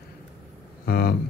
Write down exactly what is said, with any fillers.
Um,